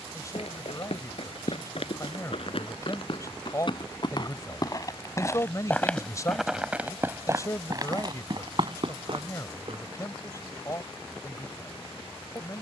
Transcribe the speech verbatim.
Controlled many things besides that, and served a variety of purposes, but primarily was a chemist, all, and good